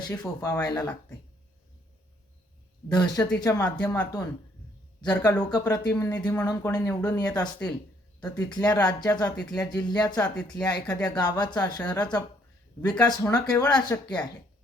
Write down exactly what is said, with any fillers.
अशी फोफावायला लागते. दहशतीच्या माध्यमातून जर का लोकप्रतिनिधी म्हणून कोणी निवडून येत असतील तर तिथल्या राज्याचा, तिथल्या जिल्ह्याचा, तिथल्या एखाद्या गावाचा, शहराचा विकास होणं केवळ अशक्य आहे.